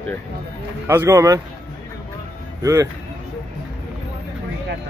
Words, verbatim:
There. How's it going, man? Good.